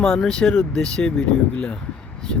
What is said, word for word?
মানুষের উদ্দেশ্যে ভিডিওগুলো